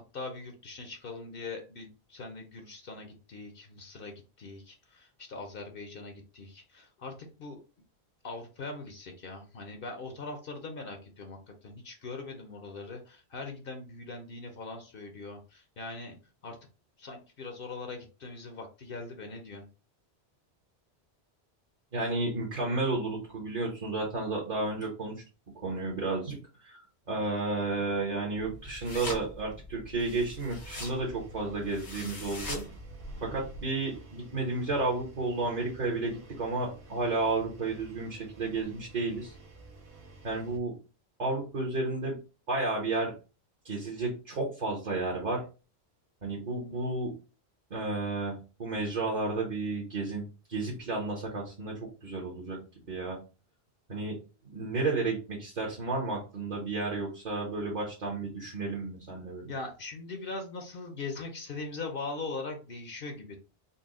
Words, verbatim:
Hatta bir yurt dışına çıkalım diye bir sene Gürcistan'a gittik, Mısır'a gittik, işte Azerbaycan'a gittik. Artık bu Avrupa'ya mı gitsek ya? Hani ben o tarafları da merak ediyorum hakikaten. Hiç görmedim oraları. Her giden büyülendiğini falan söylüyor. Yani artık sanki biraz oralara gitmemizin vakti geldi be, ne diyorsun? Yani mükemmel olur Utku, biliyorsun zaten za- daha önce konuştuk bu konuyu birazcık. Ee, Yani yurt dışında da artık Türkiye'yi geçtim, yurt dışında da çok fazla gezdiğimiz oldu. Fakat bir gitmediğimiz yer Avrupa oldu. Amerika'ya bile gittik ama hala Avrupa'yı düzgün bir şekilde gezmiş değiliz. Yani bu Avrupa üzerinde bayağı bir yer, gezilecek çok fazla yer var. Hani bu bu eee, bu mecralarda bir gezin gezi planlasak aslında çok güzel olacak gibi ya. Hani nerelere gitmek istersin, var mı aklında bir yer, yoksa böyle baştan bir düşünelim mi senle böyle? Ya şimdi biraz nasıl gezmek istediğimize bağlı olarak değişiyor gibi.